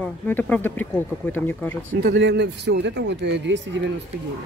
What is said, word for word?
Ну это правда прикол какой-то, мне кажется. Это, наверное, все вот это вот двести девяносто девять.